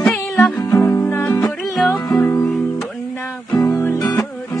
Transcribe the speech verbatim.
(no speech)